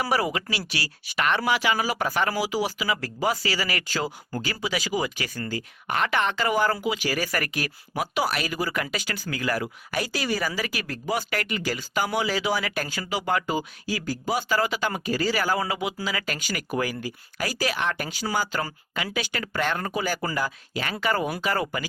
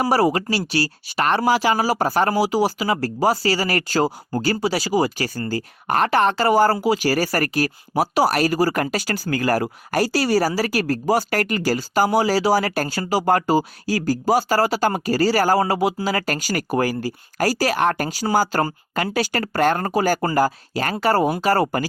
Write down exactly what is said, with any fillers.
September ఒకటి నుంచి star మా ఛానల్లో ప్రసారమవుతూ వస్తున్న big boss season eight show ముగింపు దశకు వచ్చేసింది. ఆట ఆఖరి వారంకు చేరేసరికి మొత్తం ఐదుగురు కంటెస్టెంట్స్ మిగిలారు. అయితే వీరందరికీ బిగ్ బాస్ టైటిల్ గెలుస్తామో లేదో అనే టెన్షన్తో పాటు ఈ బిగ్ బాస్ తర్వాత తమ కెరీర్ ఎలా ఉండబోతుందనే టెన్షన్ ఎక్కువైంది. అయితే ఆ టెన్షన్ మాత్రం కంటెస్టెంట్ ప్రేరణకు లేకుండా యాంకర్ ఓంకార్ పని